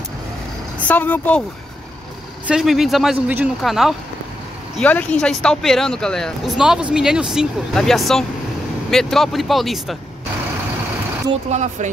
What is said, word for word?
Salve, meu povo! Sejam bem-vindos a mais um vídeo no canal. E olha quem já está operando, galera. Os novos Millennium cinco da aviação Metrópole Paulista. Um outro lá na frente.